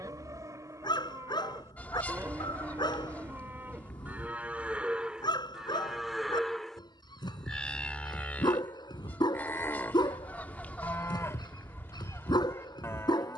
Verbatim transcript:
(no speech)